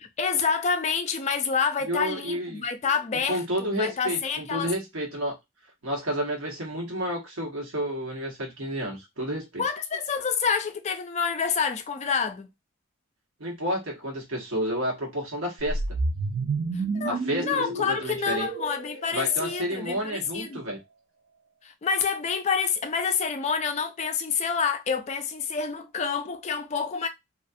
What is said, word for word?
Exatamente, mas lá vai E estar eu limpo, vai e estar e com todo aberto, vai estar respeito, sem com todo aquelas respeito, no nosso casamento vai ser muito maior que o seu o seu aniversário de quinze anos, com todo respeito. Quantas pessoas você acha que teve no meu aniversário de convidado? Não importa quantas pessoas, é a proporção da festa. A festa vai Não, ser claro que completamente não, diferente. amor, é bem Vai ter uma parecido, é bem cerimônia junto, parecido. velho. Mas é bem parecido. Mas a cerimônia eu não penso em ser lá, eu penso em ser no campo, que é um pouco mais